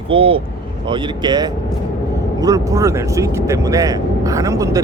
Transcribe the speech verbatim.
고 어, 이렇게 물을 불어낼 수 있기 때문에 많은 분들이